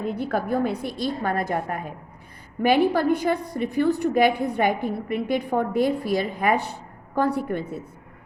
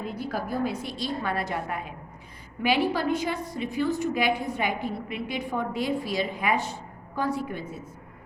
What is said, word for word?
अंग्रेजी कवियों में से एक माना जाता है। Many publishers refuse to get his writing printed for their fear has consequences.